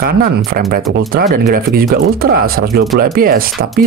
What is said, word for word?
kanan frame rate ultra dan grafik juga ultra seratus dua puluh F P S, tapi